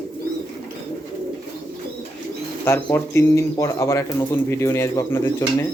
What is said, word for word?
তারপর তিন দিন পর আবার একটা নতুন ভিডিও নিয়ে আসবো আপনাদের জন্যে।